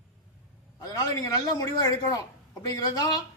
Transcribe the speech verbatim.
அதனால நீங்க நல்ல முடிவை எடுக்கணும் அப்படிங்கிறது தான்